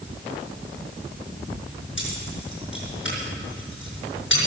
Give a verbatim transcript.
(no speech)